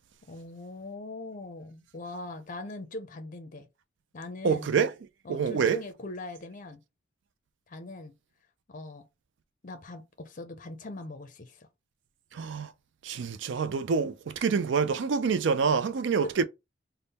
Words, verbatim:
오, 와, 나는 좀 반대인데. 어, 나는, 그래? 어, 어, 둘 왜? 중에 골라야 되면 나는, 어, 나 밥 없어도 반찬만 먹을 수 있어. 진짜? 너, 너 어떻게 된 거야? 너 한국인이잖아. 한국인이 어떻게